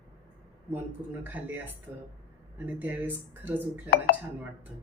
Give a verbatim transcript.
मन पूर्ण खाली असतं आणि त्यावेळेस खरंच उठल्याला छान वाटतं.